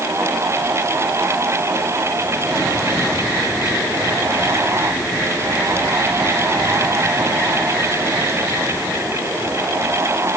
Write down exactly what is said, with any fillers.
(no speech)